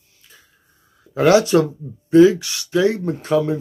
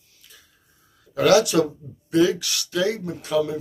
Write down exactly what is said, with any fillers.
Now that's a big statement coming